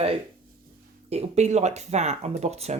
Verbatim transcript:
So it will be like that on the bottom.